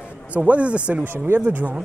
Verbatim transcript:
So what is the solution? We have the drone.